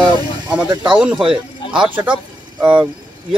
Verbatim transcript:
আমাদের টাউন হয়ে আর সেটা